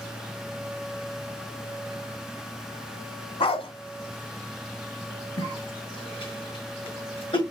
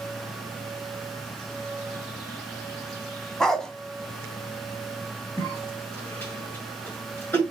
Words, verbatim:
(no speech)